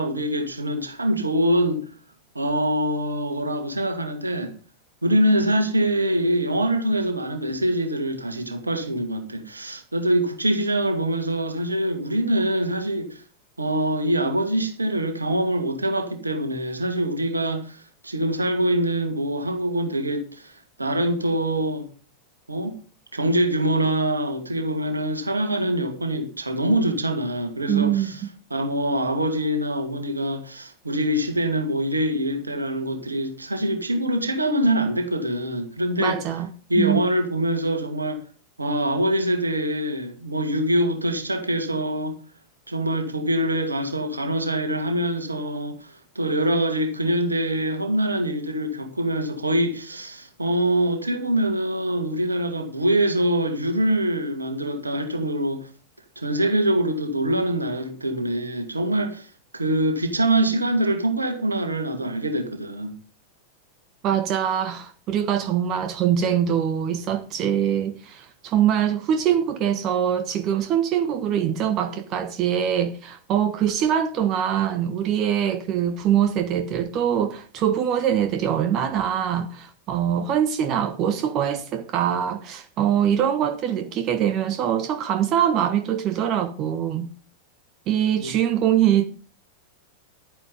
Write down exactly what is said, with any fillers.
우리에게 주는 참 좋은 어, 거라고 생각하는데, 우리는 사실 영화를 통해서 많은 메시지들을 다시 접할 수 있는 것 같아. 나도 이 국제시장을 보면서 사실 우리는 사실 어, 이 아버지 시대를 경험을 못 해봤기 때문에, 사실 우리가 지금 살고 있는 뭐 한국은 되게 나름 또 어? 경제 규모나 어떻게 보면은 살아가는 여건이 잘 너무 좋잖아. 그래서 음. 아 뭐 아버지나 어머니가 우리 시대는 뭐 이래 이랬다라는 것들이 사실 피부로 체감은 잘 안 됐거든. 그런데 맞아. 이 음. 영화를 보면서 정말 아, 아버지 세대에 뭐 육이오부터 시작해서 정말 독일에 가서 간호사 일을 하면서 또 여러 가지 근현대의 험난한 일들을 겪으면서 거의 어, 어떻게 보면은 우리나라가 무에서 유를 만들었다 할 정도로 전 세계적으로도 놀라는 나라이기 때문에 정말 그 비참한 시간들을 통과했구나를 나도 알게 됐거든. 맞아. 우리가 정말 전쟁도 있었지. 정말 후진국에서 지금 선진국으로 인정받기까지의 어, 그 시간 동안 우리의 그 부모 세대들 또 조부모 세대들이 얼마나 어, 헌신하고 수고했을까. 어, 이런 것들을 느끼게 되면서 참 감사한 마음이 또 들더라고. 이 주인공이